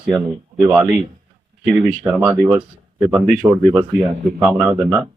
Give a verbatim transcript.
ਨੂੰ ਦੀਵਾਲੀ, ਸ਼੍ਰੀ ਵਿਸ਼ਵਕਰਮਾ ਦਿਵਸ ਤੇ ਬੰਦੀ ਛੋੜ ਦਿਵਸ ਦੀਆਂ ਸ਼ੁਭਕਾਮਨਾਵਾਂ ਦਿੰਦਾ।